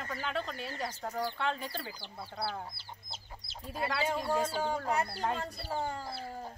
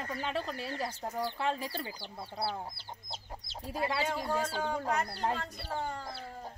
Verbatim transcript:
అప్పుడు నడవకుండా ఏం చేస్తారు? కాళ్ళు నెత్తురు పెట్టుకొని పోతారా? ఇది రాజకీయం